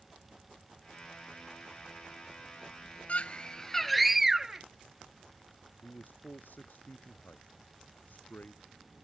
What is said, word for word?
He was full six feet in height, straight,